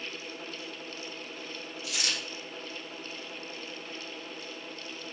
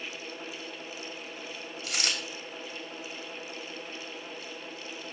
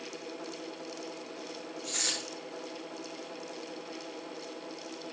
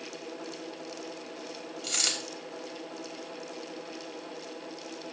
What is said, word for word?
(no speech)